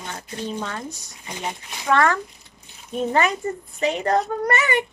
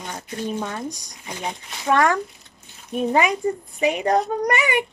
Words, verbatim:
mga three months. Ayan. From United States of America.